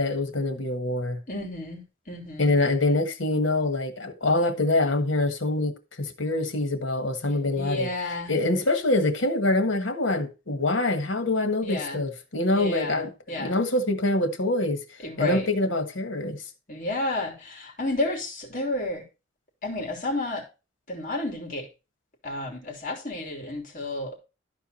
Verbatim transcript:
That it was gonna be a war. Mhm, And mhm. then I the next thing you know, like, uh, all after that, I'm hearing so many conspiracies about Osama bin Laden, Yeah. a and especially as a kindergarten, I'm like, "How do I why? How do I know this Yeah. stuff?" You know, like, Yeah, I you know, yeah. I'm supposed to be playing with toys, Eh, and I'm right. thinking about terrorists. Yeah. I mean, there's there were I mean, Osama bin Laden didn't get um, assassinated until